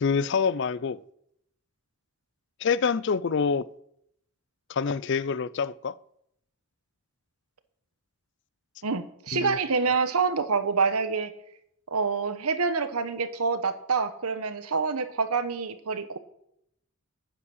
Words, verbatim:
그 사업 말고 해변 쪽으로 가는 계획으로 짜볼까? 응. 시간이 되면 사원도 가고, 만약에 어, 해변으로 가는 게 더 낫다 그러면 사원을 과감히 버리고.